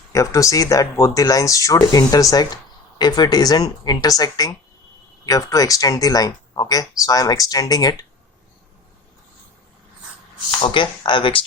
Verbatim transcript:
you have to see that both the lines should intersect. If it isn't intersecting, you have to extend the line. Okay, so I am extending it. Okay, I have extended